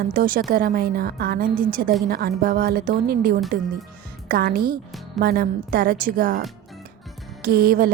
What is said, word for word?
సంతోషకరమైన ఆనందించదగిన అనుభవాలతో నిండి ఉంటుంది. కానీ మనం తరచుగా కేవలం